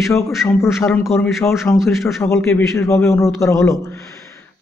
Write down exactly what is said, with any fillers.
কৃষক সম্প্রসারণ কর্মী সহ সংশ্লিষ্ট সকলকে বিশেষভাবে অনুরোধ করা হলো